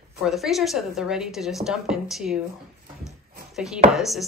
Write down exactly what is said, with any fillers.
for the freezer so that they're ready to just dump into fajitas. Is